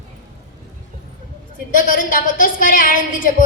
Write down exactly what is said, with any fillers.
सिद्ध करून दाखवतोस का रे आळंदीचे